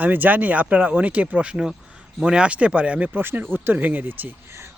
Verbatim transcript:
আমি জানি আপনারা অনেকে প্রশ্ন মনে আসতে পারে, আমি প্রশ্নের উত্তর ভেঙে দিচ্ছি।